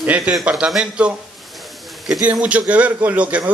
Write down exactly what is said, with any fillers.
en este departamento, que tiene mucho que ver con lo que me